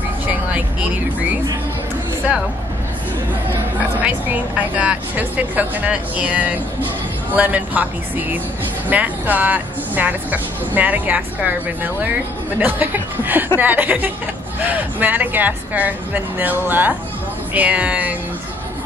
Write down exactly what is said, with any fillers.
reaching like eighty degrees. So, got some ice cream. I got toasted coconut and lemon poppy seed. Matt got Madagascar, Madagascar vanilla, vanilla, Madagascar vanilla, and